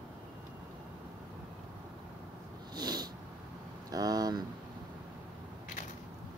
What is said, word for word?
Um,